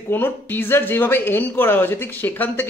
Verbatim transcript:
কোনো টিজার যেভাবে এন্ড করা হয়েছে ঠিক সেখান থেকে